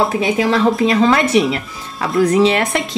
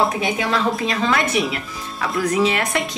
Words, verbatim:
E tem uma roupinha arrumadinha. A blusinha é essa aqui.